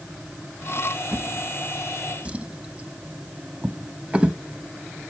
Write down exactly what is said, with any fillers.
(no speech)